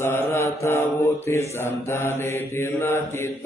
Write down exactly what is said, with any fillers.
สารทาวุติสันตาเนติลาจิต